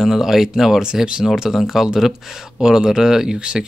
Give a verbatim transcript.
ait ne varsa hepsini ortadan kaldırıp oraları yüksek